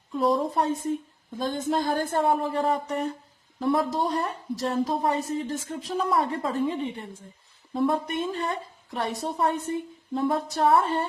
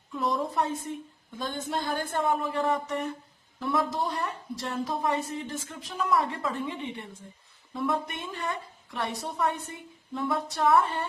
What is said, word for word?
Chlorophyceae, मतलब जिसमें हरे सवाल वगैरह आते हैं। नंबर दो है जैंथोफाइसी, डिस्क्रिप्शन हम आगे पढ़ेंगे डिटेल से। नंबर तीन है क्राइसोफाइसी। नंबर चार है